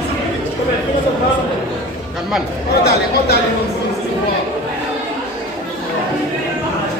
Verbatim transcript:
Kan man, oh dale, oh dale.